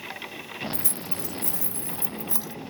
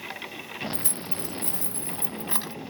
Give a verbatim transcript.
(no speech)